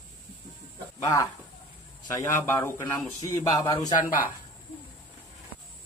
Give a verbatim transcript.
Bah, saya baru kena musibah barusan, bah.